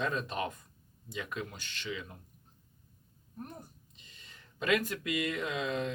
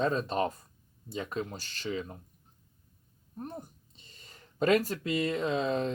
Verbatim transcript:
передав якимось чином. Ну, в принципі,